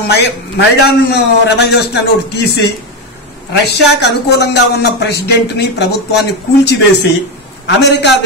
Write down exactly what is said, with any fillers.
మైడాన్ revolution ఒకటి తీసి రష్యాకు అనుకూలంగా ఉన్న ప్రెసిడెంట్ ని ప్రభుత్వాన్ని కూల్చివేసి అమెరికా